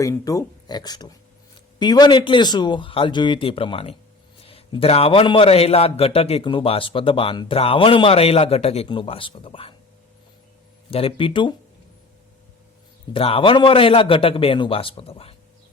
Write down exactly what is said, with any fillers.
Into x two. પી one એટલે શું? હાલ જોઈએ તે પ્રમાણે દ્રાવણમાં રહેલા ઘટક એકનું બાષ્પ દબાણ, દ્રાવણમાં રહેલા ઘટક એકનું બાષ્પ દબાણ. જ્યારે પી ટુ દ્રાવણમાં રહેલા ઘટક બે નું બાષ્પ દબાણ.